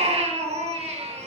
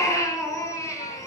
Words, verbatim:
(no speech)